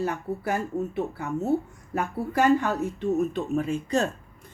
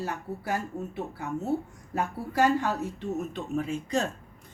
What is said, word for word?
lakukan untuk kamu, lakukan hal itu untuk mereka.